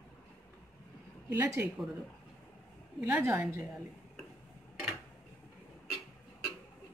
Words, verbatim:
ఇలా చేయకూడదు, ఇలా జాయిన్ చేయాలి.